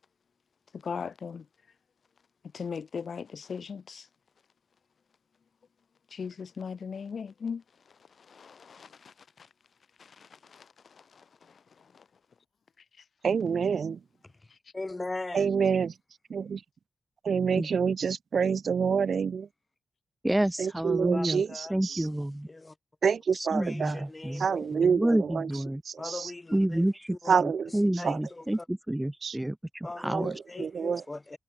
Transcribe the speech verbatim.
to guard them, and to make the right decisions. In Jesus' mighty name, amen. Amen. Amen. Amen. Amen. Can we just praise the Lord? Amen. Yes, Thank you, Lord hallelujah. God, Thank Jesus. you, Lord. Thank you, we Father praise God. your name, Lord. Hallelujah, Worthy, Lord Lord. Father, Jesus. we We lift worship you you. up We this Hallelujah, praise you. night, We oh thank God. you for your spirit with your Father, we power. Thank you, thank you Lord. for